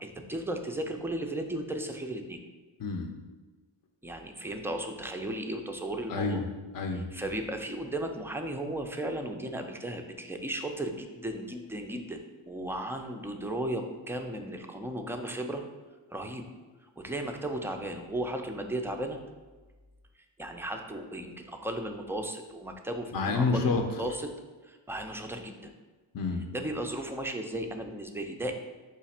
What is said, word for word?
أنت بتفضل تذاكر كل الليفلات دي وأنت لسه في level اتنين. إمم. يعني فهمت أقصد تخيُّلي إيه وتصوُّري للموضوع؟ أيوه، أيوه. فبيبقى في قدّامك محامي هو فعلًا ودي أنا قابلتها، بتلاقيه شاطر جدًا، جدًا، جدًا وعنده دراية بكَم من القانون وكَم خبرة رهيب، وتلاقي مكتبه تعبان وهو حالته المادية تعبانة، يعني حالته يمكن أقل من المتوسط ومكتبه ف يمكن مع إنه أقل من شاطر. المتوسط، مع إنه شاطر جدًا. إمم. ده بيبقى ظروفه ماشية إزاي؟ أنا بالنسبة لي ده